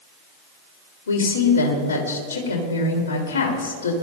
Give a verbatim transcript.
We see then that chicken rearing by cats does